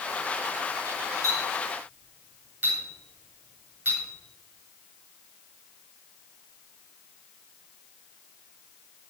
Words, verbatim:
(no speech)